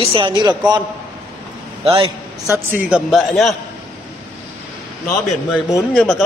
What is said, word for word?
Chiếc xe như là con. Đây, sắt xi gầm bệ nhá. Nó biển mười bốn nhưng mà các